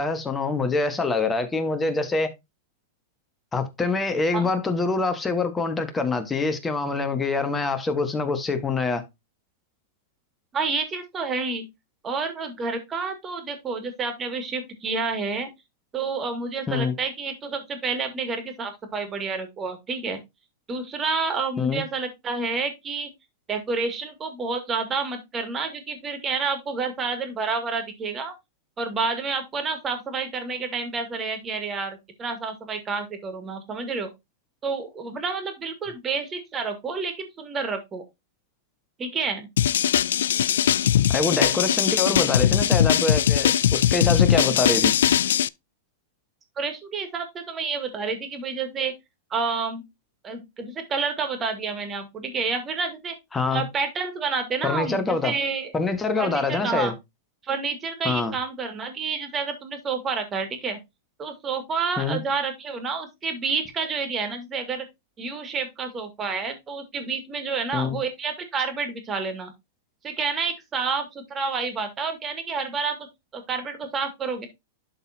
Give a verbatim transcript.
अरे सुनो, मुझे ऐसा लग रहा है कि मुझे जैसे हफ्ते में एक हाँ। बार तो जरूर आपसे एक बार कांटेक्ट करना चाहिए इसके मामले में कि यार मैं आपसे कुछ ना कुछ सीखूं नया। हाँ, ये चीज तो है ही। और घर का तो देखो, जैसे आपने अभी शिफ्ट किया है, तो अ, मुझे ऐसा हम्म। लगता है कि एक तो सबसे पहले अपने घर की साफ सफाई बढ़िया रखो आप, ठीक है। दूसरा, अ, मुझे हम्म। ऐसा लगता है कि डेकोरेशन को बहुत ज्यादा मत करना, क्योंकि फिर क्या है ना, आपको घर सारा दिन भरा भरा दिखेगा। और बाद में आपको ना साफ सफाई करने के टाइम पे ऐसा रहेगा कि अरे यार, इतना साफ सफाई कहाँ से करूं मैं, आप समझ रहे हो। तो अपना मतलब बिल्कुल बेसिक सा रखो, लेकिन सुंदर रखो, ठीक है। अरे वो डेकोरेशन की और बता रहे थे ना शायद आप, अ, उसके हिसाब से क्या बता रही थी? डेकोरेशन के हिसाब से तो मैं ये बता रही थी कि भाई जैसे अम, अ, जैसे कलर का बता दिया मैंने आपको, ठीक है। या फिर ना जैसे हाँ। पैटर्न्स बनाते ना हम, फर्नीचर का बता, जैसे फर्नीचर का बता रहे थे फर्नीचर ना का, हाँ। शायद। फर्नीचर का ये हाँ। काम करना कि जैसे अगर तुमने सोफा रखा है, ठीक है, तो सोफा हम्म। जहाँ रखे हो ना, उसके बीच का जो एरिया है ना, जैसे अगर यू शेप का सोफा है तो उसके बीच में जो है ना, वो हम्म। एरिया पे कारपेट बिछा लेना। उससे क्या है ना, एक साफ सुथरा वाइब आता है। और क्या है ना कि हर बार आप उस कारपेट को साफ करोगे,